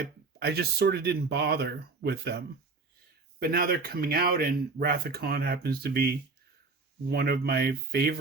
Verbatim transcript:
I just sort of didn't bother with them. But now they're coming out, and Wrath of Khan happens to be one of my favorite